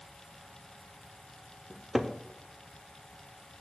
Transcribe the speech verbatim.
(no speech)